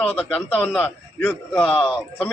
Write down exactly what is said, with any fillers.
ಗ್ರಂಥವನ್ನು